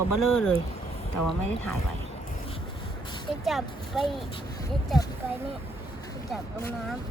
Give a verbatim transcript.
เบลอเลยแต่ว่าไม่ได้ถ่ายไว้จะจับไปจะจับไปนี่จะจับลงน้ำ